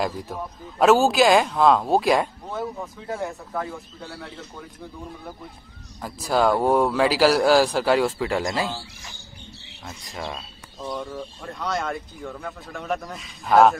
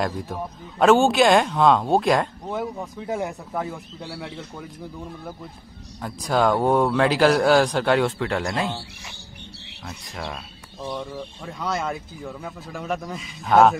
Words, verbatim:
अभी तो। अरे वो क्या है? हाँ वो क्या है? वो है हॉस्पिटल है, सरकारी हॉस्पिटल है, मेडिकल कॉलेज में दोनों मतलब कुछ। अच्छा वो मेडिकल सरकारी हॉस्पिटल है नहीं? अच्छा। और और हाँ यार एक चीज और मैं अपना छोटा मोटा तुम्हें हाँ